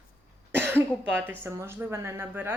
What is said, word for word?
купатися, можливо, не набирати